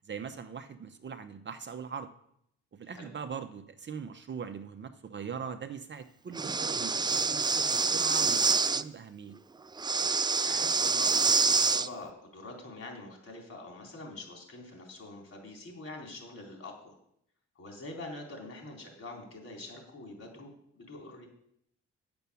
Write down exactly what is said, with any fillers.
زي مثلًا واحد مسؤول عن البحث أو العرض. وفي الآخر حلو. بقى برضه تقسيم المشروع لمهمات صغيرة ده بيساعد كل واحد يشارك بسرعة ويحسون بأهميته. ساعات برضه بيكون الطلبة قدراتهم يعني مختلفة أو مثلا مش واثقين في نفسهم فبيسيبوا يعني الشغل للأقوى. هو إزاي بقى نقدر إن إحنا نشجعهم كده يشاركوا ويبادروا بدور؟